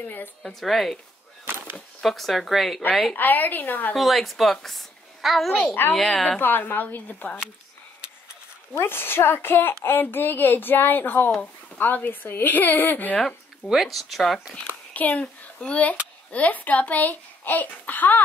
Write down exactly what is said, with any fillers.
That's right. Books are great, right? I, I already know how. Who likes books? Um, me. I'll yeah. read the bottom. I'll read the bottom. Which truck can dig a giant hole? Obviously. Yep. Which truck can li lift up a a high?